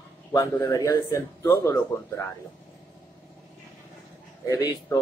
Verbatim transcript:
cuando debería de ser todo lo contrario. He visto